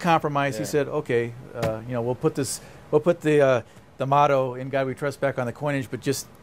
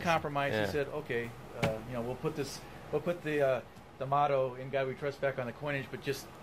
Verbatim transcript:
compromise. Yeah. He said, okay, uh, you know, we'll put this, we'll put the uh, the motto "In God We Trust" back on the coinage, but just